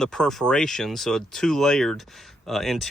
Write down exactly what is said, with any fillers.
the perforation, so a two-layered uh, interior.